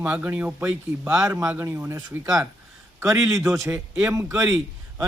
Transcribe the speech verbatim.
માગણીઓ પૈકી બાર માગણીઓને સ્વીકાર કરી લીધો છે એમ કરી